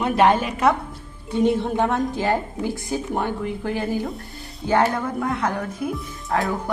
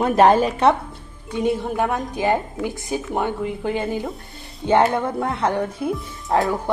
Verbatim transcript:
মই দাইল একাপ তিনি ঘণ্টামান তিয়াই মিক্সিত মই গুড়ি কৰি আনিলোঁ। ইয়াৰ লগত মই হালধি আৰু